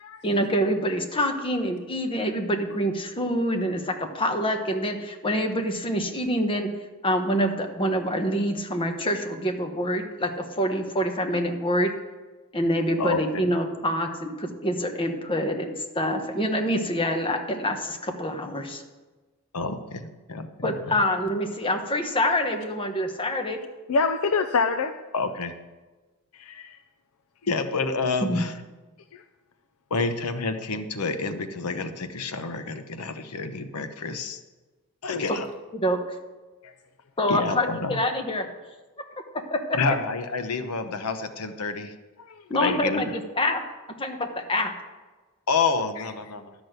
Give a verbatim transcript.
You know, everybody's talking and eating, everybody brings food, and it's like a potluck. And then when everybody's finished eating, then um, one of the one of our leads from our church will give a word, like a forty, forty-five minute word, and everybody, oh, okay. you know, talks and puts, gives their input and stuff. You know what I mean? So yeah, it, it lasts a couple of hours. Oh, okay. Yeah. But um, let me see. I'm free Saturday if you want to do a Saturday. Yeah, we can do a Saturday. Okay. Yeah, but um. by the time I came to an end because I gotta take a shower, I gotta get out of here and eat breakfast. I get out. Dope. So yeah, I'm trying to get out of here. I, I leave uh, the house at ten thirty. No, I'm talking about this app. I'm talking about the app. Oh, no, no, no, no.